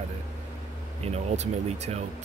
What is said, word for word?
to, you know, ultimately tell